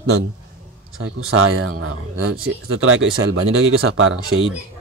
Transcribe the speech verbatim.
Nun, sabi ko sayang ako. Try ko isalba. Nilagay ko sa parang shade.